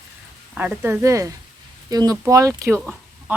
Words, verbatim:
அடுத்தது இவங்க பால் கியூ